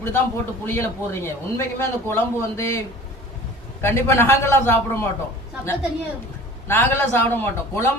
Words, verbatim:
இப்படிதான் போட்டு புளியல போடுறீங்க. உண்மைக்குமே அந்த குழம்பு வந்து கண்டிப்பா நாங்கெல்லாம் சாப்பிட மாட்டோம் நாங்கெல்லாம் சாப்பிட மாட்டோம் குழம்பு